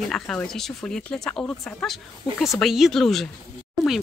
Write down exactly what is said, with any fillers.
اخواتي شوفوا لي ثلاثة اورو تسعطاش وكتبيض الوجه. المهم